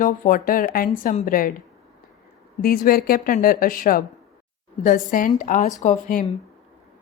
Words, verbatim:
of water and some bread. These were kept under a shrub. The saint asked of him,